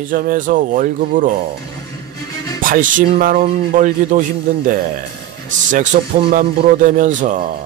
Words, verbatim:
이 점에서 월급으로 팔십만 원 벌기도 힘든데 색소폰만 불어대면서